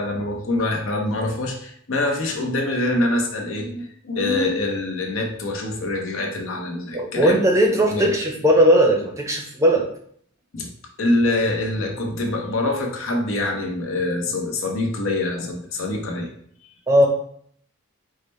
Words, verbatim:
لمّا باكون رايح بلد ما أعرفهاش، ما فيش قدّامي غير إن أنا أسأل إيه، إمم، آآ اهم. ال النت وأشوف الريفيوهات اللي على و الكلام وأنت ليه تروح و تكشف برّه بلدك، ما تكشف في بلدك؟ ال ال كنت ب بارافق حد يعني م آآ ص صديق ليّا صد صديقة ليّا. آه.